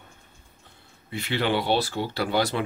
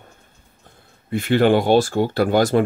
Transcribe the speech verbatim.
wie viel da noch rausguckt, dann weiß man,